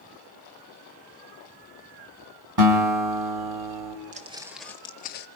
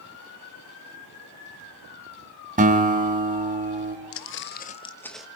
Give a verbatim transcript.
(no speech)